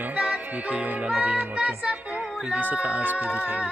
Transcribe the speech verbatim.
Dito yung lalagay yung motor. Pwede sa taas, pwede pwede.